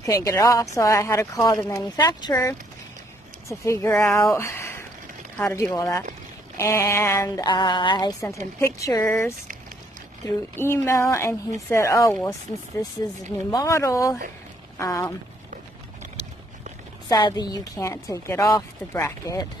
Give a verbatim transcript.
Couldn't get it off, so I had to call the manufacturer to figure out how to do all that. And uh, I sent him pictures through email, and he said, oh, well, since this is a new model, um, sadly you can't take it off the bracket.